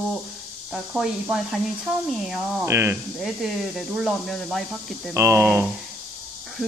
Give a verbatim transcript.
거의 이번에 다니기 처음이에요. 네. 애들의 놀라운 면을 많이 봤기 때문에 어.